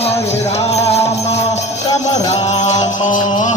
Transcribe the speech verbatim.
Hare Rama, Rama Rama.